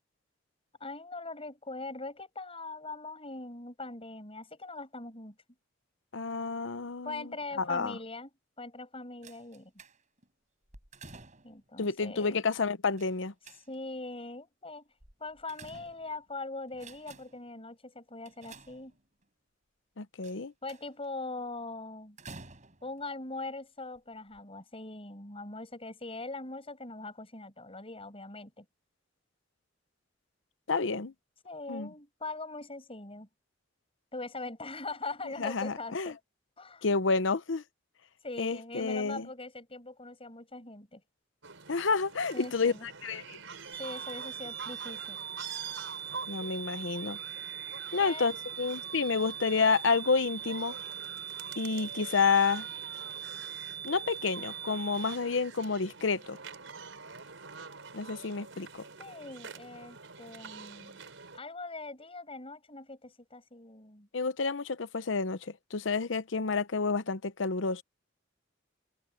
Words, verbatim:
Ay, no lo recuerdo, es que estábamos en pandemia, así que no gastamos mucho. Fue Ah, entre ah. familia, fue entre familia y, y Tuve, te- tuve que entonces, casarme en pandemia. sí, eh, fue en familia, fue algo de día porque ni de noche se podía hacer así. Ok. Fue tipo un almuerzo, pero ajá, pues así, un almuerzo que sí, es el almuerzo que nos vas a cocinar todos los días, obviamente. Está bien. Sí, Mm. fue algo muy sencillo. Tuve esa ventaja en ese caso. Qué bueno. Sí, y menos mal Este. porque ese tiempo conocía a mucha gente. Y Y todo eso. sí, sí, eso hubiese sido difícil. No me imagino. No, Eh, entonces sí, me gustaría algo íntimo y quizás no pequeño, como más bien como discreto. No sé si me explico. sí, este, mm, algo de día, de noche, una fiestecita así. Me gustaría mucho que fuese de noche. Tú sabes que aquí en Maracaibo es bastante caluroso.